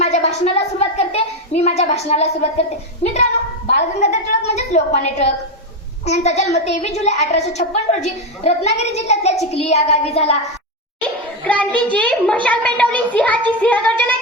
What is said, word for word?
माझ्या भाषणाला सुरुवात करते मी माझ्या भाषणाला सुरुवात करते मित्रांनो, बाळ गंगाधर टिळक म्हणजेच लोकमान्य टिळक यांचा जन्म तेवीस जुलै अठराशे छप्पन रोजी रत्नागिरी जिल्ह्यातल्या चिखली या गावी झाला. क्रांतीची मशाल पेटवली, सिंहाची सिंहगर्जना